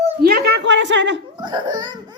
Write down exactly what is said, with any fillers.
ये क्या करे सर